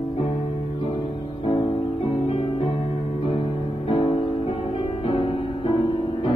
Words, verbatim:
(no speech)